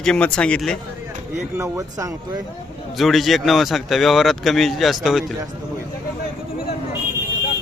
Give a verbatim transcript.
किंमत सांगितली एक नव्वद सांगतोय, जोडीची एक नव्वद सांगता, व्यवहारात कमी जास्त होतील.